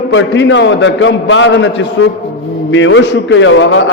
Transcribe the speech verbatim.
پټینه او د کم باغ نه چې څوک میوه شو کوي او هغه